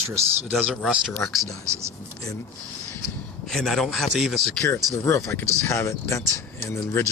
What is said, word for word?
It doesn't rust or oxidize, and and I don't have to even secure it to the roof. I could just have it bent and then rigid.